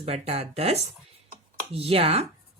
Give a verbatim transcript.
बटा दस या